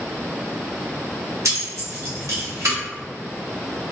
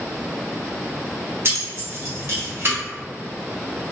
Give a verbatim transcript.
(no speech)